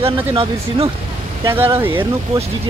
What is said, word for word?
गर्न चाहिँ नबिर्सिनु, त्यहाँ गएर हेर्नु पोस्ट डिटेल